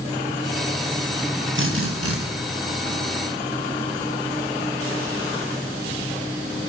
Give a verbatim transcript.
(no speech)